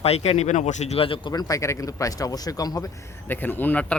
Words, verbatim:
পাইকারি নেবেন অবশ্যই যোগাযোগ করবেন, পাইকারি কিন্তু প্রাইসটা অবশ্যই কম হবে। দেখেন ওন্নাটার